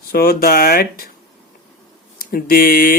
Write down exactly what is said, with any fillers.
so that they